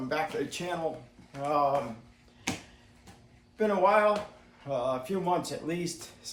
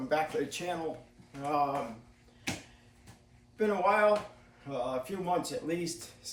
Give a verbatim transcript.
Back to the channel. Um, been a while, uh, a few months at least,